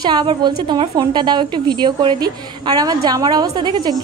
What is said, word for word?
আবার বলছে তোমার ফোনটা দাও একটু ভিডিও করে দিই। আর আমার জামার অবস্থা দেখেছো